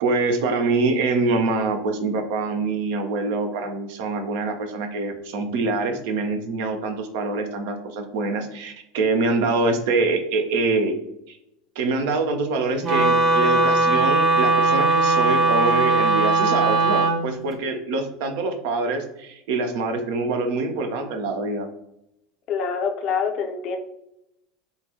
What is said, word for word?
Pues para mí, eh, mi mamá, pues mi papá, mi abuelo, para mí son algunas de las personas que son pilares, que me han enseñado tantos valores, tantas cosas buenas, que me han dado este, eh, eh, que me han dado tantos valores que la educación, la persona que soy hoy en día, sí sabes, ¿no? Pues porque los, tanto los padres y las madres tienen un valor muy importante en la vida. Claro, claro, te entiendo.